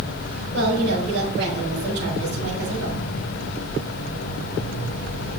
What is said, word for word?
Well, you know, he left Brent and some charges to my cousin Rob.